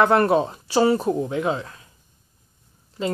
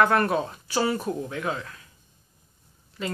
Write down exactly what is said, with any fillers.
加翻個中括弧俾佢。